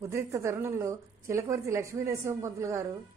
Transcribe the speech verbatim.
ఉద్రిక్త తరుణంలో చిలకవర్తి లక్ష్మీనరసింహ పంతులు గారు